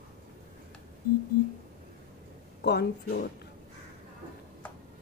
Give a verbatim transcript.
Cornflour.